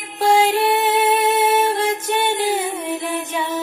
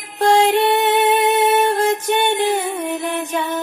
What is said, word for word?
पर